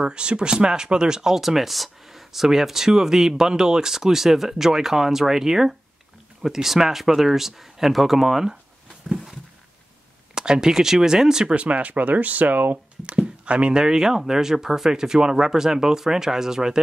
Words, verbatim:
Super Smash Bros. Ultimate. So we have two of the bundle exclusive Joy-Cons right here with the Smash Brothers and Pokemon. And Pikachu is in Super Smash Bros. So, I mean, there you go. There's your perfect, if you want to represent both franchises right there.